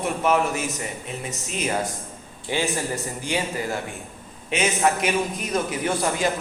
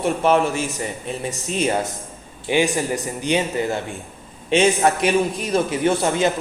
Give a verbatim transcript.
Pablo dice, el Mesías es el descendiente de David, es aquel ungido que Dios había prometido